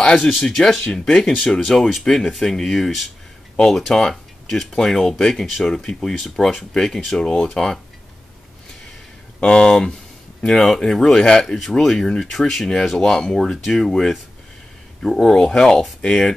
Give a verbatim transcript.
As a suggestion, baking soda has always been the thing to use all the time. Just plain old baking soda. People used to brush with baking soda all the time. Um, you know, and it really ha it's really your nutrition has a lot more to do with your oral health. And